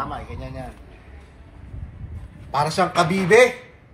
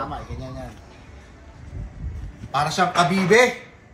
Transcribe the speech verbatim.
Tama, ganyan yan. Para siyang kabibe.